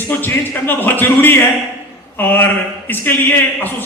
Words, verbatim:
इसको चेंज करना बहुत जरूरी है और इसके लिए